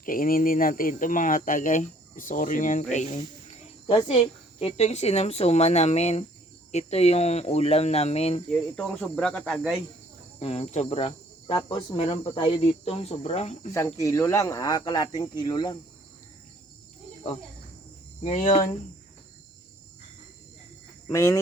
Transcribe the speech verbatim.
Kainin din natin ito mga tagay. Sorry niyan kainin. Kasi ito yung sinamsuma namin. Ito yung ulam namin. Ito ang sobra katagay. Hmm, sobra. Tapos meron pa tayo dito sobra. Isang kilo lang. Ah, kalating kilo lang. Oh. Ngayon, may